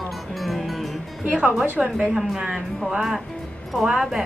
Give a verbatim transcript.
พี่เขาก็ชวนไปทำงานเพราะว่าเพราะว่าแบบ